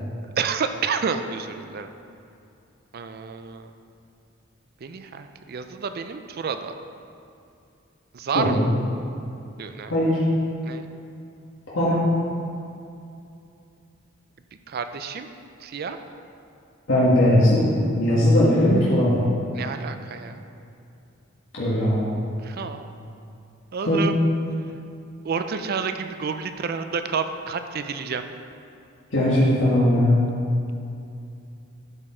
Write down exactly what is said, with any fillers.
Özür dilerim. Ee, beni herkes... Yazı da benim, Tura da. Zar mı? Yok, ne? Hayır. Ne? Tom. Bir kardeşim siyah. Ben beyazım. Yazı da benim, Tura. Ne alaka ya? Öyle. Ha. Oğlum. Orta çağdaki bir goblin tarafından katledileceğim. Gerçekten öyle.